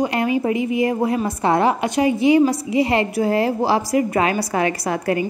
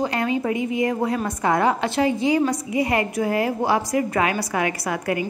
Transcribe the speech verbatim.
वो एवं ही पड़ी हुई है वो है मस्कारा। अच्छा ये मस ये हैक जो है वो आप सिर्फ ड्राई मस्कारा के साथ करेंगे।